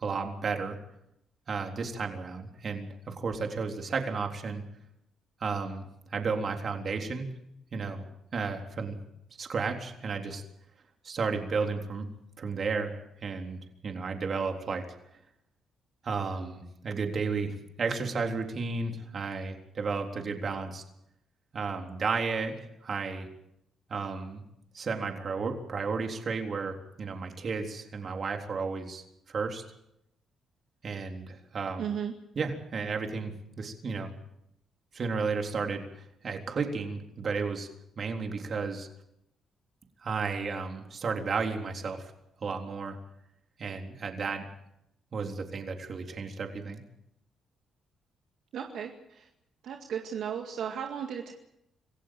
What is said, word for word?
a lot better uh, this time around. And of course, I chose the second option. Um, I built my foundation, you know, uh, from scratch, and I just started building from from there. And you know, I developed like um, a good daily exercise routine. I developed a good balanced um, diet. I um, set my prior priorities straight, where you know my kids and my wife are always first, and um, Mm-hmm. yeah, and everything this you know sooner or later started at clicking, but it was mainly because I um, started valuing myself a lot more, and, and that was the thing that truly changed everything. Okay. That's good to know. So how long did it